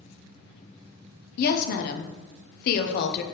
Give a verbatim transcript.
Yes, madam. Theo faltered.